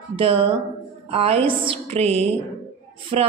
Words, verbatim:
the ice tray from